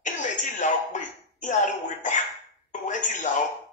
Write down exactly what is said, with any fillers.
Ẹnu ẹ̀ ti là ọ́ pé ìyá ariwo ìpa ìwọ ẹ̀ ti là ọ́.